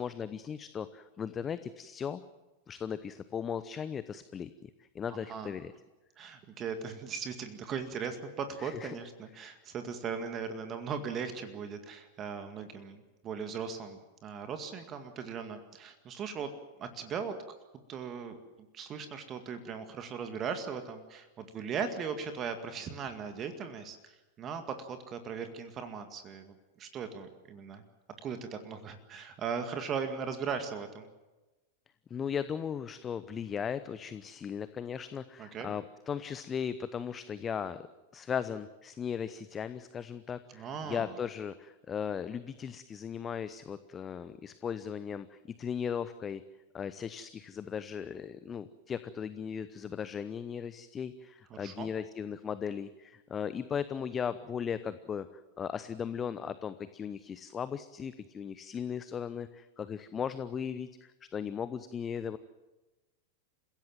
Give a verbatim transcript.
Можно объяснить, что в интернете все, что написано по умолчанию, это сплетни, и надо их Ага. проверять. Окей, это действительно такой интересный подход, конечно. С этой стороны, наверное, намного легче будет э, многим более взрослым а, родственникам определенно. Ну, слушай, вот от тебя вот как будто вот слышно, что ты прям хорошо разбираешься в этом. Вот влияет ли вообще твоя профессиональная деятельность на подход к проверке информации? Вот что это именно? Откуда ты так много а, хорошо именно разбираешься в этом? Ну, я думаю, что влияет очень сильно, конечно, Окей. а, в том числе и потому, что я связан с нейросетями, скажем так. Я А, тоже э, любительски занимаюсь вот э, использованием и тренировкой э, всяческих изображений, ну, тех, которые генерируют изображения нейросетей, э, хорошо. генеративных моделей. Э, и поэтому я более как бы э, осведомлен о том, какие у них есть слабости, какие у них сильные стороны, как их можно выявить, что они могут сгенерировать.